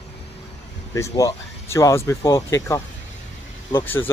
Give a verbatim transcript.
There's what, two hours before kickoff. Looks as though